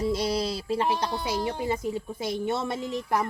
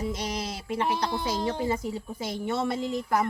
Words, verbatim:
Eh, pinakita ko sa inyo, pinasilip ko sa inyo, maliliit pa ang